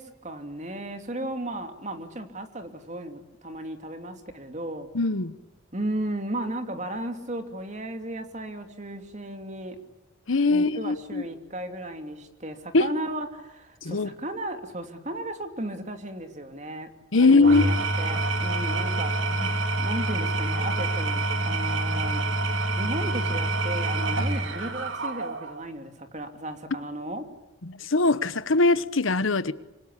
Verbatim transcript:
ですかね。それをまあ、まあもちろんパスタとかそういうのたまに食べますけれど、うん。うーん、まあなんかバランスをとりあえず野菜を中心に、へ肉は週え。いっかいぐらいにして、え、魚は、そう、すごい。魚、そう、魚がちょっと難しいんですよね。え取るタイミングって。うん、なんか、なんていうんですかね。あとやっぱり、あの日本と違って、あの、家にグリルがついてるわけじゃないので、桜、さ魚の。そうか、魚焼き器があるわけ。